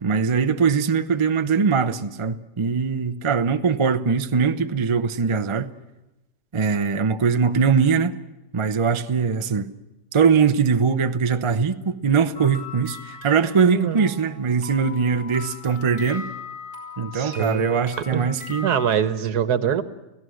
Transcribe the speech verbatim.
Mas aí depois disso meio que eu dei uma desanimada, assim, sabe? E, cara, eu não concordo com isso, com nenhum tipo de jogo, assim, de azar. É é uma coisa, uma opinião minha, né? Mas eu acho que, assim, todo mundo que divulga é porque já tá rico e não ficou rico com isso. Na verdade, ficou rico com isso, né? Mas em cima do dinheiro desses que estão perdendo. Então, cara, Sim. eu acho que é mais que. Ah, mas esse jogador não